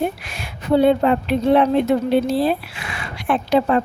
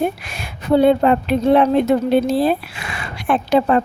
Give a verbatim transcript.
ফুলের পাপড়িগুলো আমি দুমড়ে নিয়ে একটা পাপড়ি